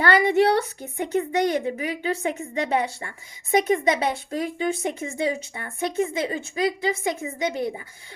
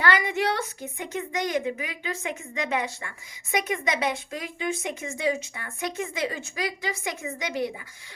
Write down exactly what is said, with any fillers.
Yani diyoruz ki sekizde yedi büyüktür sekizde beşten. sekizde beş büyüktür sekizde üçten. sekizde üç büyüktür sekizde birden.